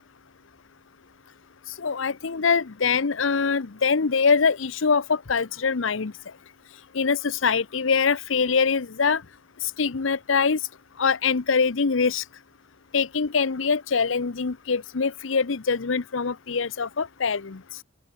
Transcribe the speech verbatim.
So I think that then uh, then there's a issue of a cultural mindset in a society where a failure is a stigmatized or encouraging risk. Taking can be a challenging. Kids may fear the judgment from a peers of a parents.